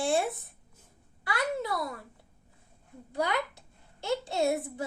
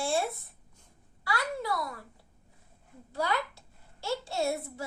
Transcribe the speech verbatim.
is unknown, but it is